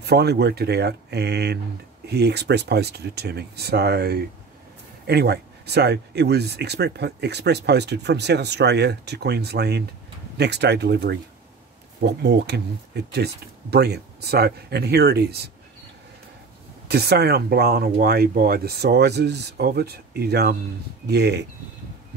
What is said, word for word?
finally worked it out, and he express posted it to me. So anyway, so it was express, express posted from South Australia to Queensland, next day delivery. What more can it, just brilliant. So, and here it is. To say I'm blown away by the sizes of it, it um yeah,